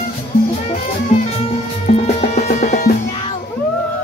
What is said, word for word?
(no speech)